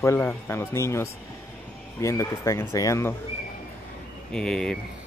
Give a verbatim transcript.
escuela, están los niños viendo que están ensayando. Eh,